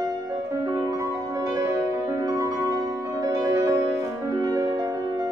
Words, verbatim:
(no speech)